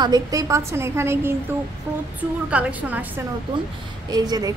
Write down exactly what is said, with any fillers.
দেখতেই পাচ্ছেন এখানে কিন্তু প্রচুর কালেকশন আসছে নতুন। এই যে